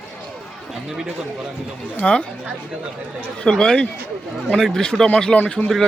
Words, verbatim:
হ্যাঁ চল ভাই, অনেক দৃশ্যটা মাশাআল্লাহ অনেক সুন্দর।